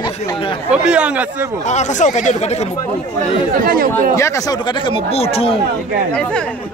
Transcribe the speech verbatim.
Obianga sebo. Akasao kaje tukateke mu butu. Yakasao tukateke mu butu.